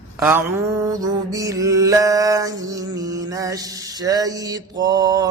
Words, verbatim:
أعوذ بالله من الشيطان